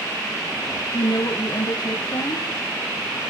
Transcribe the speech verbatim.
You know what you indicate then?